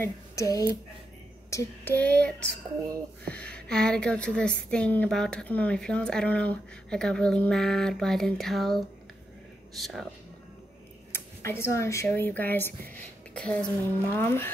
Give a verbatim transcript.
A day today at school. I had to go to this thing about talking about my feelings. I don't know, I got really mad, but I didn't tell. So I just want to show you guys because my mom